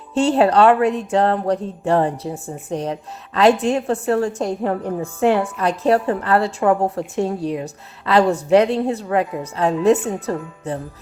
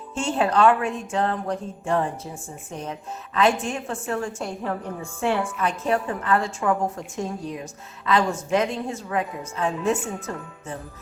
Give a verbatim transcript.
He had already done what he'd done, Jensen said. I did facilitate him in the sense I kept him out of trouble for ten years. I was vetting his records. I listened to them.